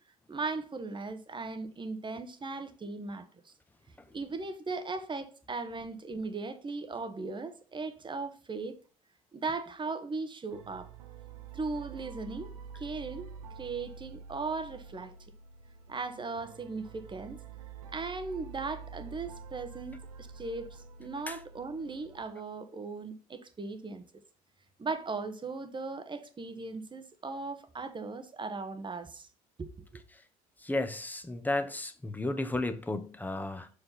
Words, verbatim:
Mindfulness and intentionality matters. Even if the effects aren't immediately obvious, it's a faith that how we show up through listening, caring, creating, or reflecting as a significance, and that this presence shapes not only our own experiences but also the experiences of others around us. Yes, that's beautifully put. Uh,